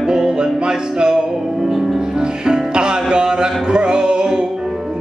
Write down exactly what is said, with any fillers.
wool and my snow. I've got a crow